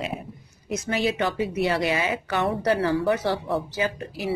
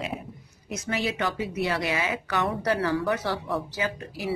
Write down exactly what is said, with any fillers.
है। इसमें ये टॉपिक दिया गया है, count the numbers of object in